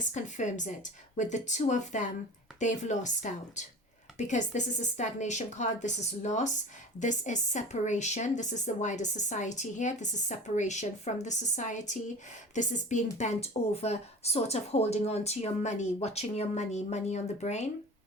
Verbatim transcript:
confirms it. With the two of them, they've lost out. Because this is a stagnation card. This is loss. This is separation. This is the wider society here. This is separation from the society. This is being bent over, sort of holding on to your money, watching your money, money on the brain.